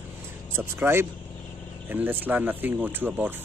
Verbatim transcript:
subscribe, and let's learn a thing or two about